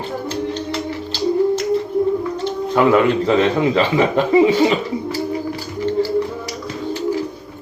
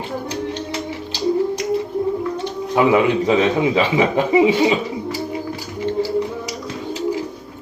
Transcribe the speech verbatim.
상 나중에 네가 내 상이다.